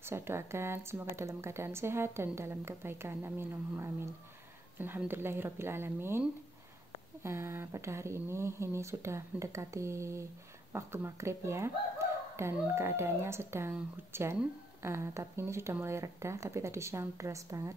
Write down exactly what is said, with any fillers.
Saya doakan semoga dalam keadaan sehat dan dalam kebaikan. Amin, Allahumma amin. Alhamdulillahirabbil alamin. Nah, pada hari ini ini sudah mendekati waktu maghrib ya, dan keadaannya sedang hujan, uh, tapi ini sudah mulai reda. Tapi tadi siang deras banget.